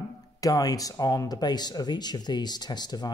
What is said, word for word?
guides on the base of each of these test devices.